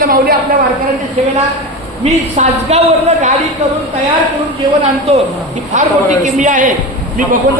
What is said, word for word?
माऊली आपल्या वारकऱ्यांच्या सेवेला मी सासगाववरनं गाडी करून तयार करून जेवण आणतो ही फार मोठी किमया आहे. मी भगवंत